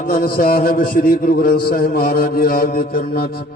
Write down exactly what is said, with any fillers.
ਧੰਨ ਸਾਹਿਬ ਸ੍ਰੀ ਗੁਰੂ ਗ੍ਰੰਥ ਸਾਹਿਬ ਮਹਾਰਾਜ ਜੀ ਆਪ ਦੇ ਚਰਨਾਂ 'ਚ